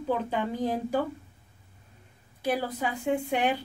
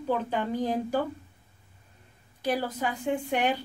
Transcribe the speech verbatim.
comportamiento que los hace ser